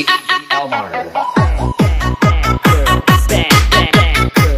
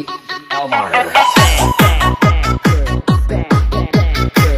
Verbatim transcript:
Elmar.